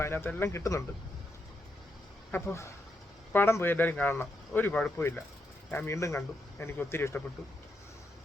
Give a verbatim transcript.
അതിനകത്തെല്ലാം കിട്ടുന്നുണ്ട്. അപ്പോൾ പടം പോയി എല്ലാവരും കാണണം, ഒരു കുഴപ്പമില്ല. ഞാൻ വീണ്ടും കണ്ടു, എനിക്ക് ഒത്തിരി ഇഷ്ടപ്പെട്ടു.